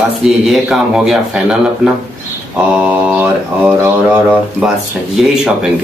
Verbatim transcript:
बस ये ये काम हो गया फाइनल अपना और और और और, और बस यही शॉपिंग